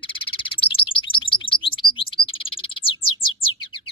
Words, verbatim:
(no speech)